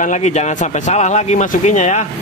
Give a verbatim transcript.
Lagi jangan sampai salah lagi masukinnya ya.